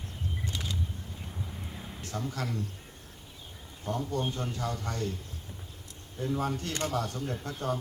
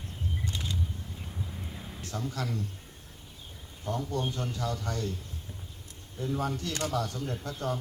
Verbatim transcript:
สำคัญของปวงชนชาวไทยเป็นวันที่พระบาทสมเด็จพระจอม